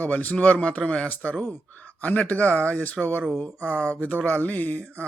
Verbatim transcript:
వలసిన వారు మాత్రమే వేస్తారు అన్నట్టుగా యేసుప్రభు వారు ఆ విధవరాల్ని